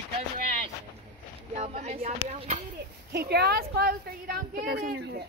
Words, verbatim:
Close your eyes. Y'all, y'all don't get it. Keep your eyes closed or you don't get it.